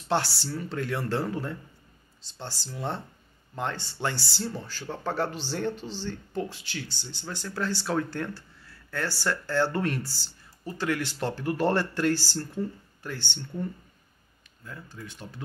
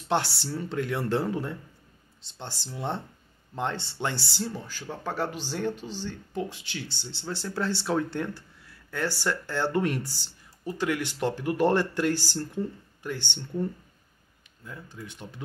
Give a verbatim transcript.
espacinho para ele andando, né? Espacinho lá, mas lá em cima, ó, chegou a pagar duzentos e poucos ticks. Aí você vai sempre arriscar oitenta. Essa é a do índice. O trailing stop do dólar é três cinco um, três cinco um, né? O trailing stop do